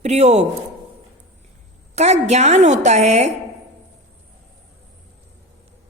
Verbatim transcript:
प्रयोग का ज्ञान होता है